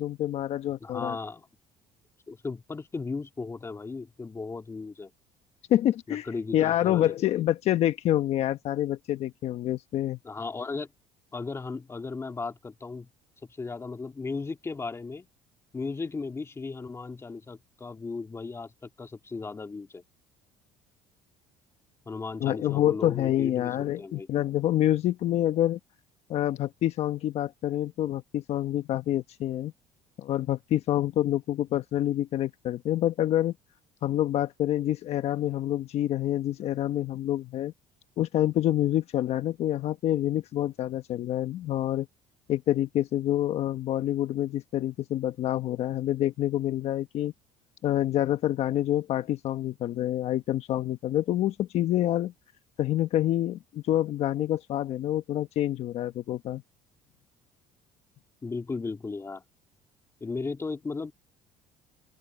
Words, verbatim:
धूम पे मारा जो हथौड़ा। हाँ, उसके पर उसके व्यूज बहुत है भाई, उसके बहुत व्यूज है। लकड़ी की यार काठी वो वाले। बच्चे बच्चे देखे होंगे यार, सारे बच्चे देखे होंगे उसपे। हाँ, और अगर अगर हम अगर मैं बात करता हूँ सबसे ज्यादा मतलब म्यूजिक के बारे में, म्यूजिक में भी श्री हनुमान चालीसा का व्यूज भाई आज तक का सबसे ज्यादा व्यूज है। हनुमान भाई चालीसा वो को तो लोग है ही रिपीट में यार, सुनते हैं भाई। इतना देखो म्यूजिक में अगर अ, भक्ति सॉन्ग की बात करें तो भक्ति सॉन्ग भी काफी अच्छे हैं। और भक्ति सॉन्ग तो लोगों को पर्सनली भी कनेक्ट करते हैं, बट अगर हम लोग बात करें जिस एरा में हम लोग जी रहे हैं, जिस एरा में हम लोग हैं, उस टाइम पे जो म्यूजिक चल रहा है ना, तो यहाँ पे रिमिक्स बहुत ज्यादा चल रहा है। और एक तरीके से जो बॉलीवुड में जिस तरीके से बदलाव हो रहा है, हमें देखने को मिल रहा है कि अ, ज्यादातर गाने जो है पार्टी सॉन्ग निकल रहे हैं, आइटम सॉन्ग निकल रहे हैं, तो वो सब चीजें यार कहीं ना कहीं जो अब गाने का स्वाद है ना, वो थोड़ा चेंज हो रहा है लोगों का। बिल्कुल बिल्कुल यार, मेरे तो एक मतलब